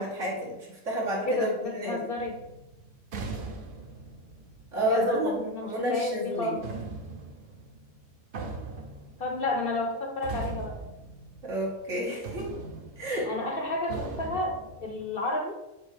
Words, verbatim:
حياتي شفتها بعد كده كده بتنام. بتهزري؟ اه يلا منى انا مش منى شفتهاش دي الشاذلي. خالص. طب لا انا لو كنت اتفرج عليها بقى. اوكي. انا اخر حاجه شفتها العربي